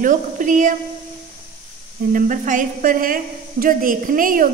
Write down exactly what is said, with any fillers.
लोकप्रिय number five पर है जो देखने योग्य